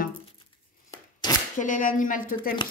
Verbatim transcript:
Quel est l'animal totem